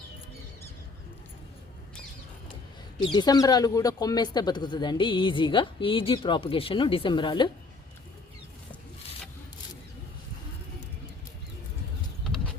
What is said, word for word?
ఈ డిసెంబరాలు కూడా కొమ్మేస్తే బతుకుతుందండి ఈజీగా, ఈజీ ప్రాపగేషన్ డిసెంబరాలు.